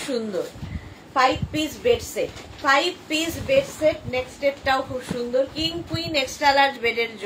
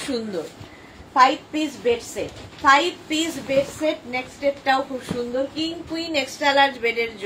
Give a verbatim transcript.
সুন্দর five piece bed set, five piece bed set. Next স্টেপটাও খুব সুন্দর, কিং কুইন এক্সট্রা লার্জ বেডের